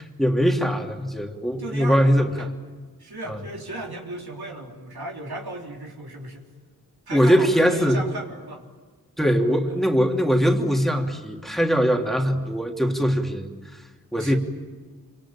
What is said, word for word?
也没啥的，我觉得，我我不知道就第二个，你怎么看？是啊，嗯，这学两天不就学会了吗？有啥有啥高级之处？是不是？拍我觉得 照不就得下 P S 快门吗？对我那我那我觉得录像比拍照要难很多，就做视频，我自己